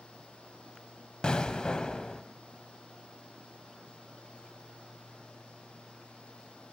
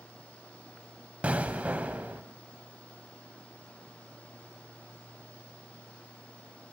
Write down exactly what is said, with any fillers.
(no speech)